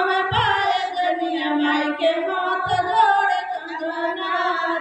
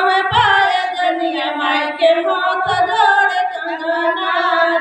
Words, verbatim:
मैं पाए जनिया माई के हाथ जोड़े कंगना।